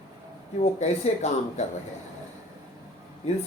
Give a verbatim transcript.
कि वो कैसे काम कर रहे हैं। इन